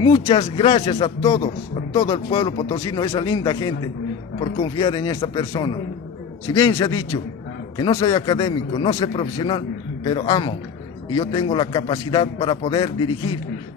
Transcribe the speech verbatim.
Muchas gracias a todos, a todo el pueblo potosino, esa linda gente, por confiar en esta persona. Si bien se ha dicho que no soy académico, no soy profesional, pero amo y yo tengo la capacidad para poder dirigir